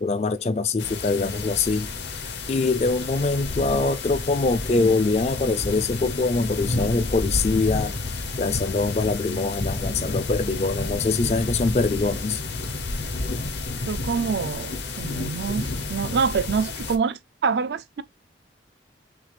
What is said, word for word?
una marcha pacífica, digámoslo así. Y de un momento a otro como que volvían a aparecer ese poco de motorizados de policía, lanzando bombas lacrimógenas, lanzando perdigones. No sé si saben que son perdigones. Son como, no, no, no, pues no, como una espada o algo así, ¿no?